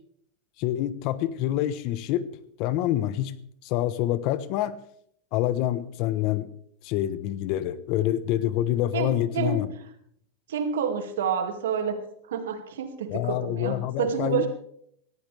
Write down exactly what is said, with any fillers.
şeyi topic relationship, tamam mı? Hiç sağa sola kaçma. Alacağım senden şey bilgileri. Öyle dedikoduyla falan Kim, kim, yetinemem. kim konuştu abi söyle. Kimse Ya, ya dedikodu mu ya? haber Saçını baş... kaydı